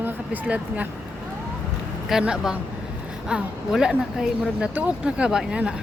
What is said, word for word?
Mga kapislat nga kana bang ah wala na kay murag natuok na ka ba ina na